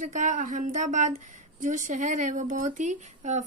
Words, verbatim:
का अहमदाबाद जो शहर है वो बहुत ही